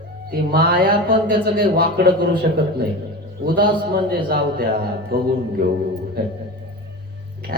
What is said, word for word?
ती माया पण त्याचं काही वाकडं करू शकत नाही. उदास म्हणजे जाऊ द्या, बघून घेऊ.